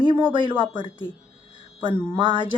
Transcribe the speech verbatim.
मी mobile वापरते, पण माझ्या